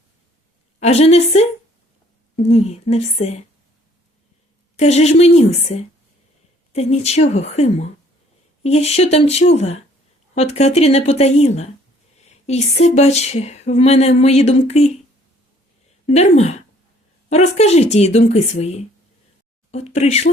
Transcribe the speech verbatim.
Аже не все? Ні, не все. Кажи ж мені усе. Та нічого, Химо. Я що там чула, от Катрі не потаїла. І все, бач, в мене мої думки. Дарма, розкажи ті думки свої. От прийшла